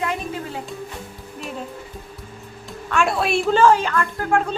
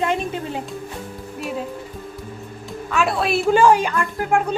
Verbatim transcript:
Dining টেবিলে দিয়ে দে। আর ওইগুলো ওই আর্ট পেপারগুলো